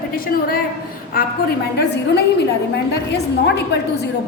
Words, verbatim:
repetition हो रहा है, आपको रिमाइंडर जीरो नहीं मिला, reminder is not equal to zero,